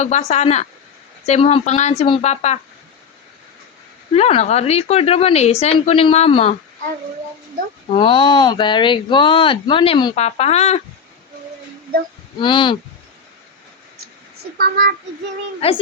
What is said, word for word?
Magbasa na. Sa imong pangan si mong papa. Wala, naka-record naman eh. Send ko ning mama. Rolando. Oh, very good. Mo na mong papa ha? Rolando. Mm. Si Pamati Jimin.